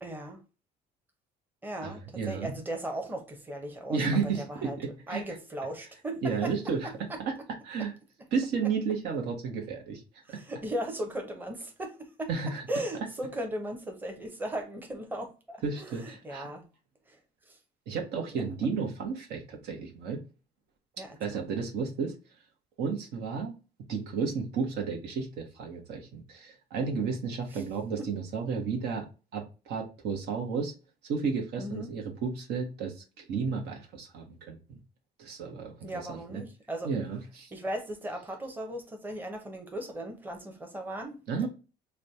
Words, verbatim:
Ja. Ja, Ja, tatsächlich. ja. Also, der sah auch noch gefährlich aus, Ja, aber der war halt eingeflauscht. Ja, das stimmt. Bisschen niedlich, aber trotzdem gefährlich. Ja, so könnte man's so könnte man's tatsächlich sagen, genau. Das stimmt. Ja, Ich habe da auch hier 'n genau. Dino-Fun-Fact tatsächlich mal. Ja, Weiß nicht, erzähl. ob du das wusstest. Und zwar die größten Pupser der Geschichte, Fragezeichen. Einige Wissenschaftler glauben, dass Dinosaurier wie der Apatosaurus so viel gefressen, dass Mhm. ihre Pupse das Klima beeinflusst haben könnten. Das ist aber auch Ja, interessant, warum ne? nicht? Also, Ja. ich weiß, dass der Apatosaurus tatsächlich einer von den größeren Pflanzenfresser waren. Aha.